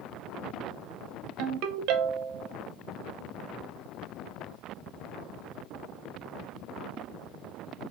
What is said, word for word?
(no speech)